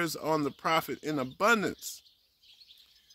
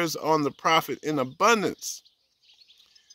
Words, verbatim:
on the prophet in abundance.